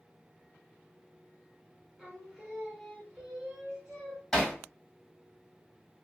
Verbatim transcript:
I'm gonna be so